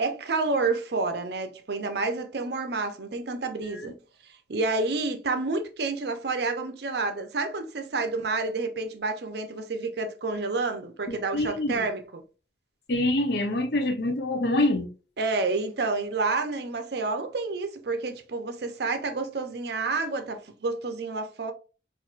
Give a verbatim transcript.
é calor fora, né? Tipo, ainda mais até o mormaço, não tem tanta brisa. E aí, tá muito quente lá fora e a água muito gelada. Sabe quando você sai do mar e de repente bate um vento e você fica descongelando? Porque dá um choque Sim, térmico? sim, é muito, muito ruim. É, então, e lá, né, em Maceió não tem isso, porque, tipo, você sai, tá gostosinha a água, tá gostosinho lá fora.